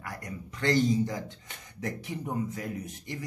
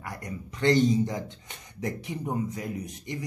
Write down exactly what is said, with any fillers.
I am praying that the kingdom values, even